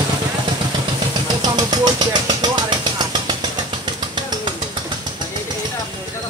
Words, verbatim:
Xong rồi cua chè chỗ ăn